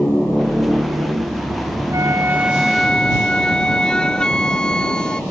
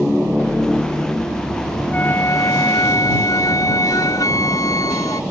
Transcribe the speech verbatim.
(no speech)